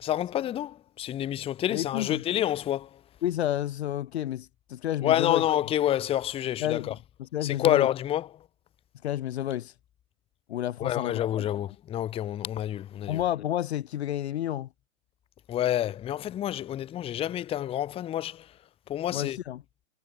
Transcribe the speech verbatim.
Ça rentre pas dedans? C'est une émission télé, c'est un jeu télé en soi. Oui, ça, ça- ok, mais c'est- parce que là, je mets Ouais, The non, Voice. non, ok, ouais, c'est hors sujet, je suis Là, je- d'accord. Parce que là, je C'est mets The quoi alors, Voice. dis-moi? Parce que là, je mets The Voice. Ou la Ouais, France ouais, j'avoue, Inter. j'avoue. Non, ok, on, on annule, on Pour annule. moi, pour moi, c'est qui veut gagner des millions. Ouais, mais en fait, moi, j'ai- honnêtement, j'ai jamais été un grand fan. Moi, je- pour moi, Moi c'est aussi, hein.